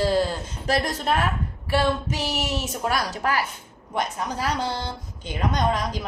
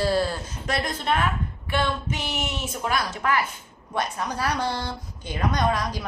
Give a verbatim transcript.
Berdua sudah, kemping sekorang, cepat. Buat sama-sama. Okay, ramai orang di